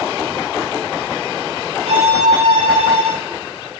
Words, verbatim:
(no speech)